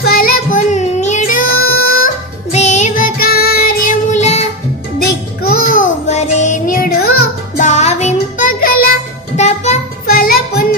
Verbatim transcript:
ఫలపుణ్యుడు దేవ కార్యముల దిక్కు వరేణ్యుడు భావింపగల తప ఫలపుణ్యుడు